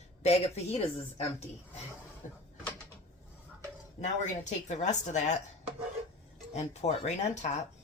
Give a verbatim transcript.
bag of fajitas is empty. Now we're going to take the rest of that and pour it right on top.